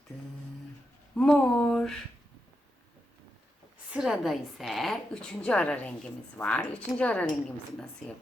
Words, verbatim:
Mor. Sırada ise üçüncü ara rengimiz var. Üçüncü ara rengimizi nasıl yapıyoruz?